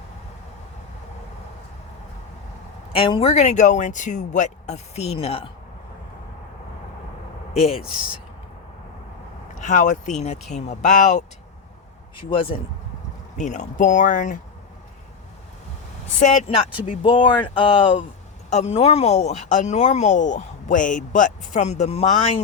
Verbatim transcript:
And we're going to go into what Athena is. How Athena came about. She wasn't, you know, born. Said not to be born of a normal, a normal way, but from the mind